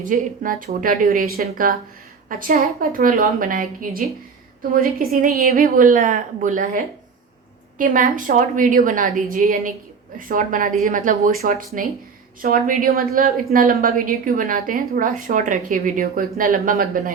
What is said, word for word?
मुझे इतना छोटा ड्यूरेशन का अच्छा है पर थोड़ा लॉन्ग बनाया कीजिए। तो मुझे किसी ने ये भी बोला बोला है कि मैम शॉर्ट वीडियो बना दीजिए, यानी शॉर्ट बना दीजिए मतलब वो शॉर्ट्स नहीं, शॉर्ट वीडियो मतलब इतना लंबा वीडियो क्यों बनाते हैं, थोड़ा शॉर्ट रखिए वीडियो को, इतना लंबा मत बनाइए।